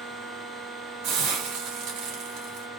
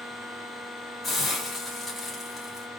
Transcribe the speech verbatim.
(no speech)